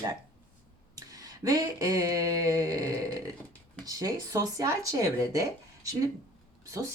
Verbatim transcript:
Ve e, şey sosyal çevrede şimdi sosyal